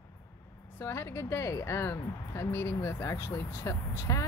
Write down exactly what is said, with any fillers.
So I had a good day. Um, had a meeting with actually Ch Chad